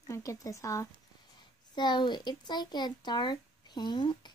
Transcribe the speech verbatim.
I'm gonna get this off. So it's like a dark pink.